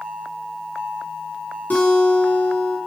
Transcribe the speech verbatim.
(no speech)